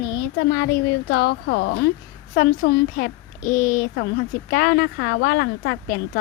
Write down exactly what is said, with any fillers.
นี้จะมารีวิวจอของ Samsung Tab A สองพันสิบเก้านะคะว่าหลังจากเปลี่ยนจอ